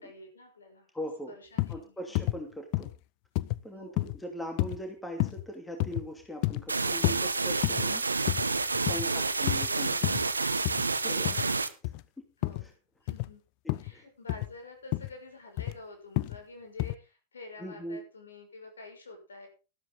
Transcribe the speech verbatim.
हो, हो. हां, स्पर्श पण करतो. परंतु जर लांबून जरी पाहायचं तर ह्या तीन गोष्टी आपण करतो आणि स्पर्श करून पाहू शकतो म्हणजे समोरच्याला. हो. बाजारात असं कधी झालंय का हो तुमचं, की म्हणजे फेऱ्या हं, हं. मारताय तुम्ही किंवा काही शोधताय